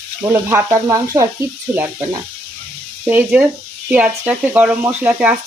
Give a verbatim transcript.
বলে ভাত আর মাংস আর কিচ্ছু লাগবে না। তো এই যে পেঁয়াজটাকে গরম মশলাকে